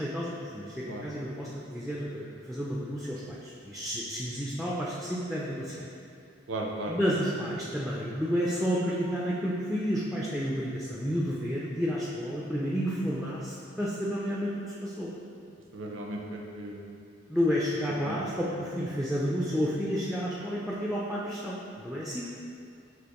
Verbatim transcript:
aceitá-los porque chegam à casa e não posso dizer, fazer uma denúncia aos pais. E se, se existe algo, acho que sempre deve denunciar. Claro, claro. Mas os pais também, não é só acreditar naquilo que foi, os pais têm a obrigação e o dever de ir à escola primeiro informar-se para saber realmente o que se passou. Saber realmente o que é que. Não é chegar lá, só porque o filho fez a denúncia ou a filha chegar à escola e partir ao pai de questão. Não é assim.